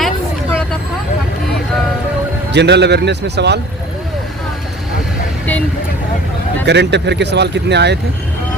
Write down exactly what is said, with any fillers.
थोड़ा टफ था, बाकी जनरल अवेयरनेस में सवाल, टेन करंट अफेयर के सवाल कितने आए थे?